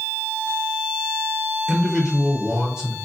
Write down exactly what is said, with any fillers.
Individual wants and